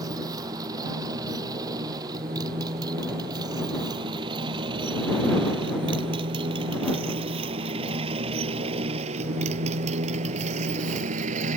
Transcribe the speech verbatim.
(no speech)